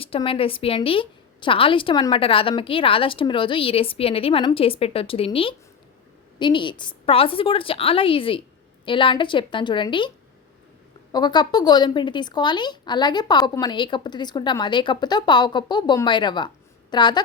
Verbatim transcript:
ఇష్టమైన రెసిపీ అండి, చాలా ఇష్టం అనమాట రాధమ్మకి. రాధాష్టమి రోజు ఈ రెసిపీ అనేది మనం చేసి పెట్టవచ్చు. దీన్ని దీని ప్రాసెస్ కూడా చాలా ఈజీ. ఎలా అంటే చెప్తాను చూడండి. ఒక కప్పు గోధుమ పిండి తీసుకోవాలి. అలాగే పావు కప్పు మనం ఏ కప్పుతో తీసుకుంటాం అదే కప్పుతో పావు కప్పు బొంబాయి రవ్వ, తర్వాత